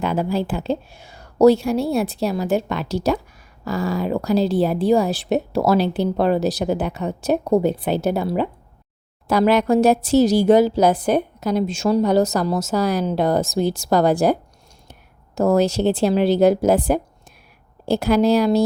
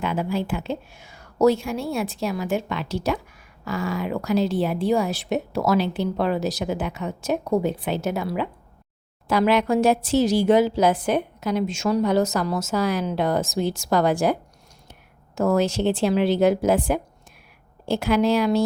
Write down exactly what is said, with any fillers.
দাদাভাই থাকে, ওইখানেই আজকে আমাদের পার্টিটা। আর ওখানে রিয়াদিও আসবে, তো অনেক দিন পর ওদের সাথে দেখা হচ্ছে, খুব এক্সাইটেড আমরা। তো আমরা এখন যাচ্ছি রিগাল প্লাসে, এখানে ভীষণ ভালো সামোসা অ্যান্ড সুইটস পাওয়া যায়। তো এসে গেছি আমরা রিগাল প্লাসে। এখানে আমি